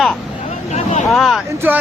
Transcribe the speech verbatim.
Ah, into